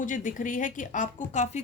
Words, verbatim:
मुझे दिख रही है कि आपको काफ़ी